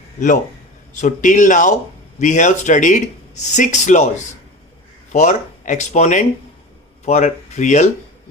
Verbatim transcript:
law. So till now we have studied six laws for exponent, for real